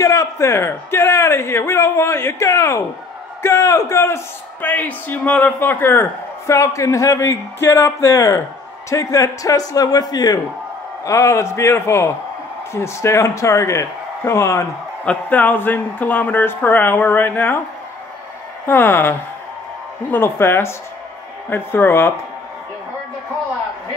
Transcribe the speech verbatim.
Get up there! Get out of here! We don't want you! Go! Go! Go to space, you motherfucker! Falcon Heavy, get up there! Take that Tesla with you! Oh, that's beautiful. Stay on target. Come on. A thousand kilometers per hour right now. Ah, a little fast. I'd throw up. You heard the call out.